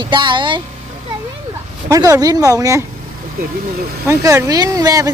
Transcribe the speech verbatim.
จ้าเอ้ยมันเกิดวินบอกเนี่ยมันเกิดวินไม่รู้มันเกิดวินแวะ